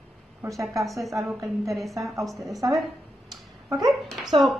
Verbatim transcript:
por si acaso es algo que le interesa a ustedes saber. Ok, so